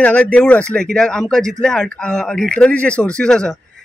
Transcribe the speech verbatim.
हांगा देवूळ असलें कित्याक आमकां जितले लिटरली जे सोर्सीस आसा